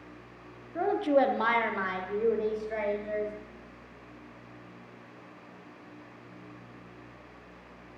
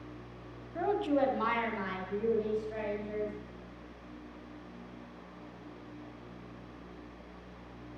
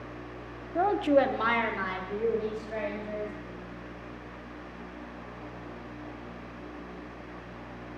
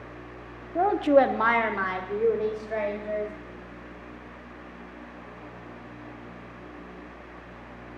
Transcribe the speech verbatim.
Don't you admire my beauty, strangers?